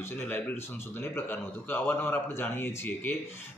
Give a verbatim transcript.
અને લાઇબ્રેરી સંશોધન એ પ્રકારનું હતું કે અવારનવાર આપણે જાણીએ છીએ કે